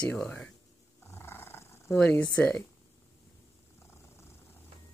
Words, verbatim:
to her. What do you say?